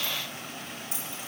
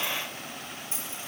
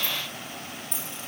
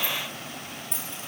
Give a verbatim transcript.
(no speech)